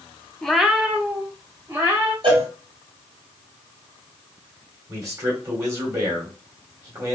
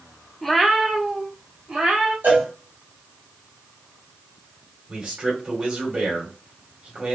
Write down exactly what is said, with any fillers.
We've stripped the Whizzer Bear. He